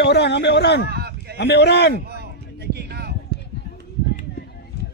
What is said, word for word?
Orang, ambil orang. Ambil orang.